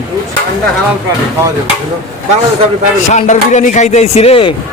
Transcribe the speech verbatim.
ঠান্ডা হালাল প্রাণী খাওয়া যাবে বাংলাদেশ আপনি পাবেন ঠান্ডার বিরিয়ানি খাইতে আইছি রে